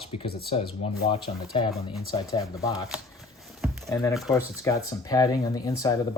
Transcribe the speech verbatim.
because it says one watch on the tab, on the inside tab of the box. And then, of course, it's got some padding on the inside of the box.